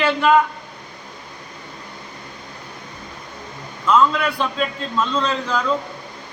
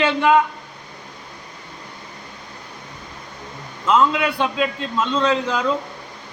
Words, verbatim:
కాంగ్రెస్ అభ్యర్థి మల్లు రవి గారు